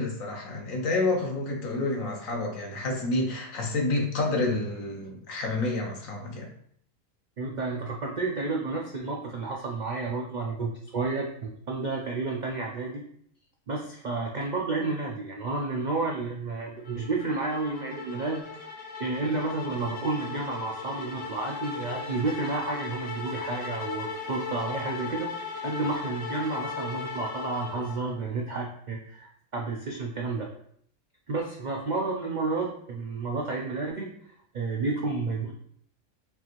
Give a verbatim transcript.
الصراحة يعني. أنت إيه موقف ممكن تقوله لي مع أصحابك يعني حاسس بيه حسيت بيه بقدر الحميمية مع أصحابك يعني؟ انت انت فكرتني تقريبا بنفس الموقف اللي حصل معايا برضه. انا كنت صغير، كان الكلام ده تقريبا تاني اعدادي. بس فكان برضه عيد ميلادي يعني، وانا من النوع اللي ما- مش بيفرق معايا قوي يوم عيد الميلاد. إيه، الا مثلا لما بكون متجمع مع اصحابي ونطلع اكل اكل، مش بيفرق معايا حاجه ان هم يجيبوا لي حاجه او تورته او اي حاجه زي كده. قد ما احنا نتجمع مثلا ونطلع طبعا نهزر نضحك، على البلاي ستيشن الكلام ده. بس ففي مره من المرات من مرات عيد ميلادي، آه، لقيتهم